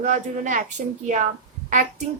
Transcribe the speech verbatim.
अर्जुन ने एक्शन किया, एक्टिंग